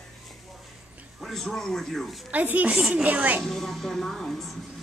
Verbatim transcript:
What is wrong with you? I think she can do it.